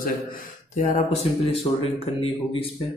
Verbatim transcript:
है। तो यार आपको सिंपली सोल्डरिंग करनी होगी इस पे।